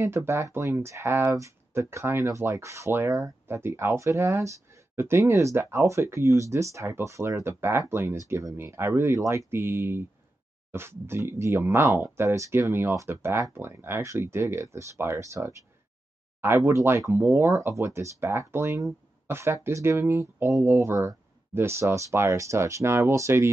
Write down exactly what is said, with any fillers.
the back blings have the kind of like flare that the outfit has. The thing is, the outfit could use this type of flare the back bling is giving me. I really like the, the the the amount that it's giving me off the back bling. I actually dig it, the Spire's Touch. I would like more of what this back bling effect is giving me all over this uh, Spire's Touch. Now, I will say these